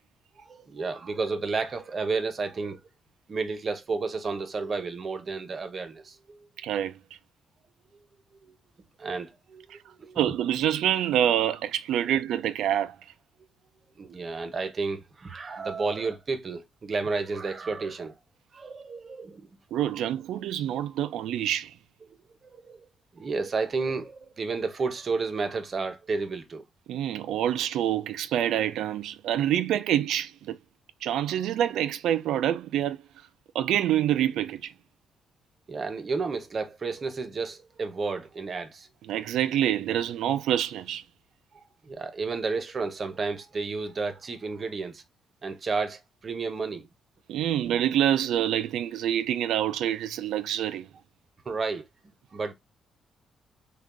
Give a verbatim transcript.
Yeah, because of the lack of awareness, I think middle class focuses on the survival more than the awareness. Correct. And So the businessman uh, exploited the, the gap. yeah, and I think the Bollywood people glamorizes the exploitation. Bro, junk food is not the only issue. Yes, I think even the food storage methods are terrible too. Mm, old stock, expired items, and repackage. The chances is like the expired product, they are again doing the repackaging. Yeah, and you know, it's like freshness is just a word in ads. Exactly, there is no freshness. Yeah, even the restaurants sometimes they use the cheap ingredients and charge premium money. Mm, middle class uh, like thinks eating it outside is a luxury. Right. But